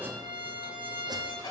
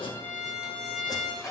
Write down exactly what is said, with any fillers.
(no speech)